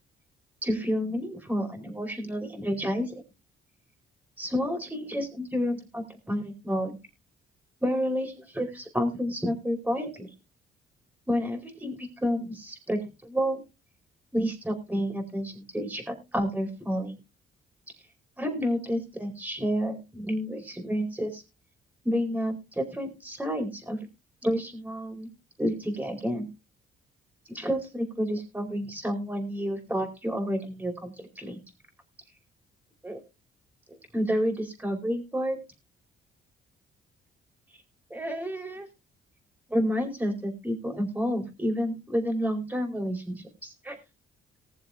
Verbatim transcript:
to feel meaningful and emotionally energizing. Small changes interrupt autopilot mode, where relationships often suffer quietly. When everything becomes predictable, we stop paying attention to each other fully. I've noticed that shared new experiences bring out different sides of personality again. It feels like rediscovering someone you thought you already knew completely. The rediscovery part reminds us that people evolve even within long term relationships.